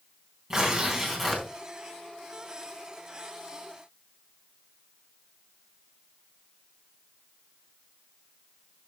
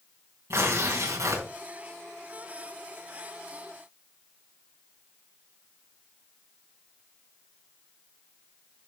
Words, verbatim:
(no speech)